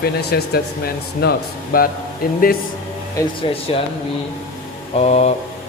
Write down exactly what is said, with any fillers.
financial statements notes. But in this illustration, we uh,